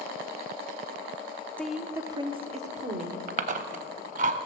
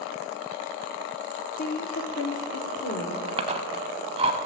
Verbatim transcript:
See, the prince is coming.